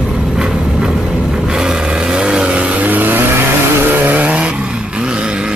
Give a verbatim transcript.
(no speech)